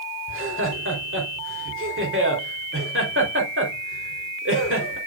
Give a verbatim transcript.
Yeah.